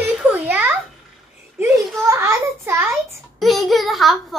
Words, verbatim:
Really cool, yeah? You can go outside. We're gonna have fun.